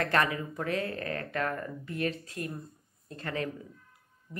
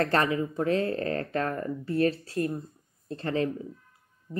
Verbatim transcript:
গানের উপরে একটা বিয়ের থিম এখানে